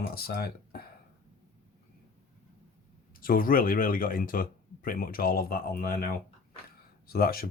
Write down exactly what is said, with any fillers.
on that side. So we've really, really got into pretty much all of that on there now. So that should